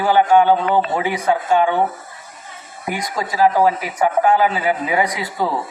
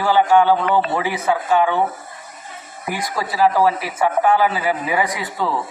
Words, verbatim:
ఇటీవల కాలంలో మోడీ సర్కారు తీసుకొచ్చినటువంటి చట్టాలను నిరసిస్తూ